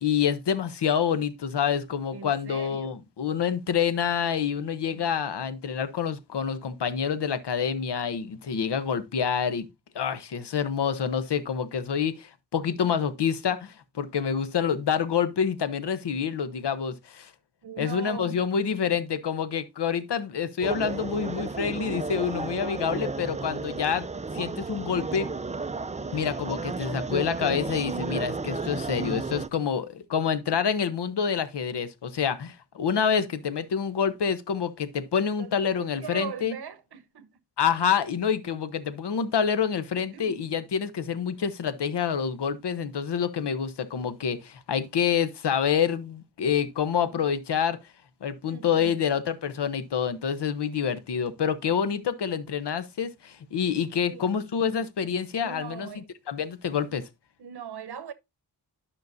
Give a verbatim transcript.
Y es demasiado bonito, ¿sabes? Como ¿En serio? cuando uno entrena y uno llega a entrenar con los, con los compañeros de la academia y se llega a golpear y, ay, eso es hermoso, no sé, como que soy un poquito masoquista porque me gusta lo- dar golpes y también recibirlos, digamos. Es una No. emoción muy diferente, como que ahorita estoy hablando muy, muy friendly, dice uno, muy amigable, pero cuando ya sientes un golpe. Mira, como que te sacude la cabeza y dice, mira, es que esto es serio, esto es como, como entrar en el mundo del ajedrez. O sea, una vez que te meten un golpe es como que te ponen un Entonces tablero en tienes el que frente, devolver. ajá, y no, y como que te pongan un tablero en el frente y ya tienes que hacer mucha estrategia a los golpes. Entonces es lo que me gusta, como que hay que saber eh, cómo aprovechar el punto débil Ujú. de la otra persona y todo. Entonces es muy divertido. Pero qué bonito que lo entrenaste y, y que cómo Sí. estuvo esa experiencia, al menos No, intercambiándote golpes. no, era bueno.